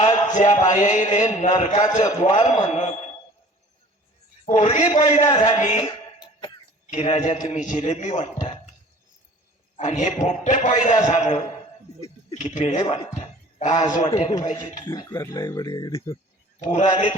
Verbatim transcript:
ज्या बाईने नरकाचं द्वार म्हणून पोरगी पैदा झाली की राजा तुम्ही जिलेबी वाटता आणि हे पोट्ट पैदा झालं की पेढे वाटता का आज वाटायला पाहिजे पुराने